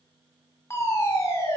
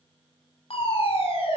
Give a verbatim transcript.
(no speech)